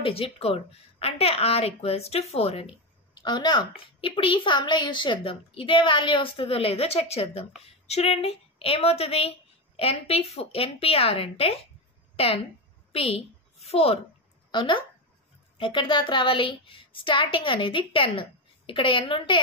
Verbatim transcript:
Digit code అంటే are equals to four అని. అవునా? ఇప్పుడు ఈ ఫార్ములా యూజ్ చేద్దాం. ఇదే వాల్యూ వస్తుందో లేదో చెక్ చేద్దాం. చూడండి ఏమవుతుంది, ఎన్పి ఎన్పిఆర్ అంటే టెన్ పి ఫోర్. అవునా? ఎక్కడి దాకా రావాలి? స్టార్టింగ్ అనేది టెన్, ఇక్కడ ఎన్ ఉంటే